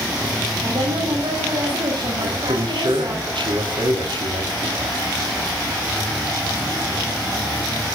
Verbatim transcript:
pretty sure she will say that she likes